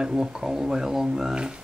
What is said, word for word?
Walk all the way along there.